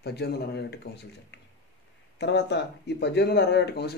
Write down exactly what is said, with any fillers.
పద్దెనిమిది వందల అరవై ఒకటి కౌన్సిల్ చట్టం. తర్వాత ఈ పద్దెనిమిది వందల అరవై ఒకటి కౌన్సిల్